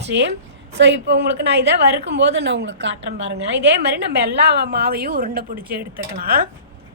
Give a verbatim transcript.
ஆயிடுச்சு. ஸோ இப்போ உங்களுக்கு நான் இதை வறுக்கும் போது நான் உங்களுக்கு காட்டுறேன் பாருங்கள். இதே மாதிரி நம்ம எல்லா மாவையும் உருண்டை பிடிச்சி எடுத்துக்கலாம்.